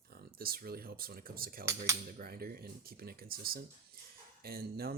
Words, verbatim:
Um, this really helps when it comes to calibrating the grinder and keeping it consistent. And now